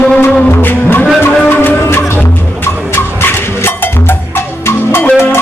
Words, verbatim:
(no speech)